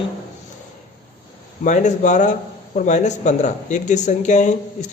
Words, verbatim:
minus बारह और minus पंद्रह एक जैसी संख्या है, इसलिए